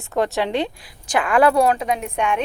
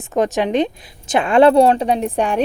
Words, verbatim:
తీసుకోవచ్చండి. చాలా బాగుంటుందండి శారీ.